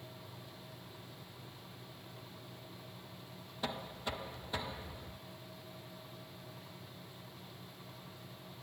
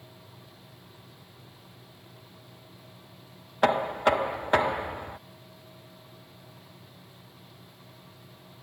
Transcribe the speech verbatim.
(no speech)